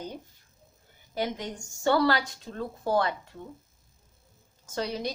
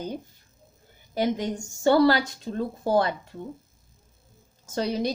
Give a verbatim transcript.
and there's so much to look forward to. So you need